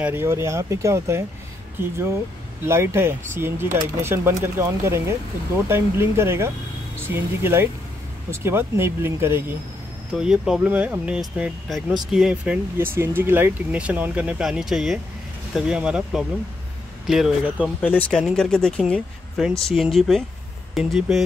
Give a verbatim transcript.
आ रही है। और यहाँ पे क्या होता है कि जो लाइट है सीएनजी का इग्निशन बंद करके ऑन करेंगे तो दो टाइम ब्लिंक करेगा सीएनजी की लाइट, उसके बाद नहीं ब्लिंक करेगी। तो ये प्रॉब्लम है, हमने इसमें डायग्नोस की है फ्रेंड। ये सीएनजी की लाइट इग्निशन ऑन करने पे आनी चाहिए, तभी हमारा प्रॉब्लम क्लियर होएगा। तो हम पहले स्कैनिंग करके देखेंगे फ्रेंड सीएनजी पे सीएनजी पे